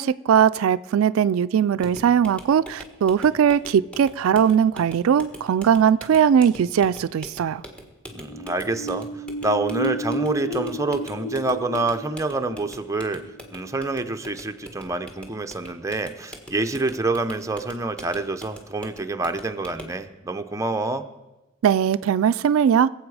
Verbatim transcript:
식과 잘 분해된 유기물을 사용하고 또 흙을 깊게 갈아엎는 관리로 건강한 토양을 유지할 수도 있어요. 음, 알겠어. 나 오늘 작물이 좀 서로 경쟁하거나 협력하는 모습을 음, 설명해 줄 수 있을지 좀 많이 궁금했었는데 예시를 들어가면서 설명을 잘해줘서 도움이 되게 많이 된 것 같네. 너무 고마워. 네, 별 말씀을요.